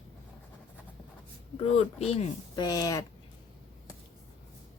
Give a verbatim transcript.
รูดวิ่งแปด